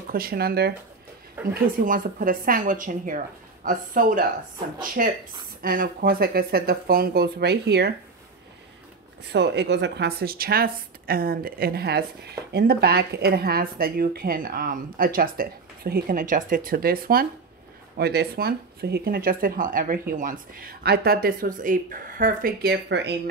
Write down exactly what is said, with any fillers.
cushion under in case he wants to put a sandwich in here, a soda, some chips, and of course, like I said, the phone goes right here. So it goes across his chest, and it has in the back, it has that you can um, adjust it. So he can adjust it to this one or this one. So he can adjust it however he wants. I thought this was a perfect gift for a